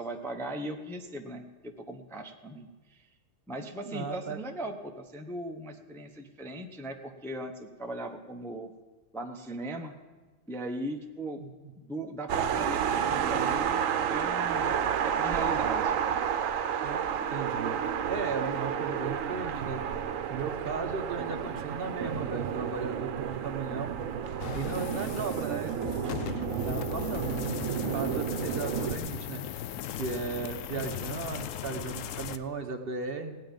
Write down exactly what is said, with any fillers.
vai pagar e eu que recebo, né? Eu tô como caixa também. Mas, tipo assim, ah, tá sendo tá. legal, pô, tá sendo uma experiência diferente, né? Porque antes eu trabalhava como lá no cinema, e aí, tipo, do, da própria realidade. É, uma coisa diferente, né? No meu caso, eu ainda continuo na mesma, né? Trabalhando com o caminhão e nas, nas obras, né? Não, só não. No caso, eu tenho da frente, né? Que é viajando, carregando caminhões, A B R.